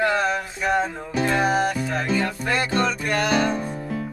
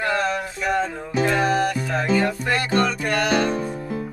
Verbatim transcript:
ככה נוגח, יפה כל כך